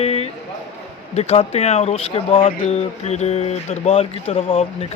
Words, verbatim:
दिखाते हैं और उसके बाद फिर दरबार की तरफ आप निकल